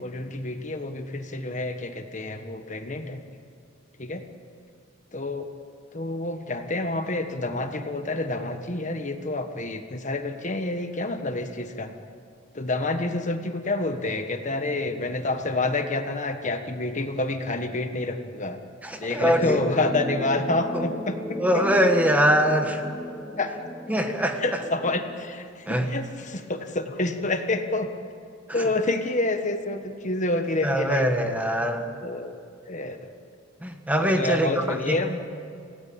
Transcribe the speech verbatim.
वो जो उनकी बेटी है वो भी फिर से जो है क्या कहते हैं वो प्रेग्नेंट है, ठीक है। तो तो वो जाते हैं वहाँ पे, तो दामाद जी को बोलता है अरे दामाद जी यार ये तो आप इतने सारे बच्चे हैं, ये क्या मतलब है इस चीज़ का। तो दामाद जी ससुर जी को क्या बोलते हैं, कहते हैं अरे मैंने तो आपसे वादा किया था ना कि आपकी बेटी को कभी खाली पेट नहीं रखूंगा, देख रहे हो वादा निभा रहा हूँ। ओए यार समझ समझ रहे हो। तो देखिए ऐसे ऐसे मतलब चीजें होती रहती है अबे यार, अबे चलेगा। ये